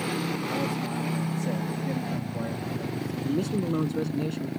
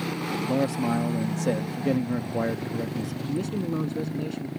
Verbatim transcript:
Noah smiled and said, forgetting her inquired directness, "I'm listening to Malone's resignation.